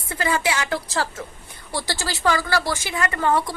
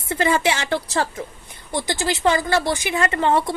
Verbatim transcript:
এসএফের হাতে আটক ছাত্র। উত্তর চব্বিশ পরগনা বসিরহাট মহকুমা